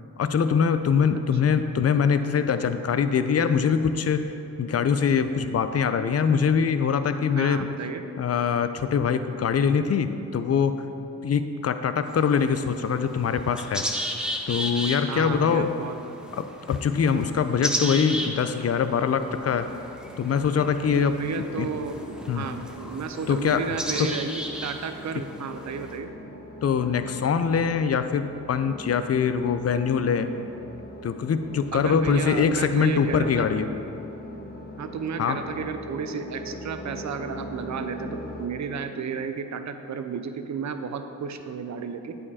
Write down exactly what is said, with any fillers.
और चलो तुमने तुमने तुमने तुम्हें मैंने इतनी सारी जानकारी दे दी यार, मुझे भी कुछ गाड़ियों से कुछ बातें याद आ गई यार। मुझे भी हो रहा था कि मेरे हाँ बताइए। अ, छोटे भाई को गाड़ी लेनी थी, तो वो ये का- टाटा कर्व लेने की सोच रहा था जो तुम्हारे पास है। तो यार क्या हाँ बताओ, ये बहुत। अब अब चूंकि हम उसका बजट तो वही दस ग्यारह बारह लाख तक का है, तो मैं सोच रहा था कि अब भैया तो हम्म, हाँ, मैं सोच तो क्या मेरी राय तो यही रहेगी कि टाटा कर। हाँ बताइए बताइए। तो नेक्सॉन लें या फिर पंच या फिर वो वेन्यू लें, तो क्योंकि जो कर्व अगर है थोड़ी भैया सी एक अगर सेगमेंट ये ऊपर की गाड़ी है। हाँ, तो मैं कह रहा था हाँ कि अगर थोड़ी सी एक्स्ट्रा पैसा अगर आप लगा लेते तो मेरी राय तो ये रहेगी कि टाटा कर्व लीजिए, क्योंकि मैं बहुत खुश हूँ ये गाड़ी लेके।